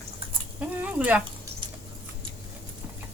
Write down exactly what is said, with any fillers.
อืมเดี๋ยว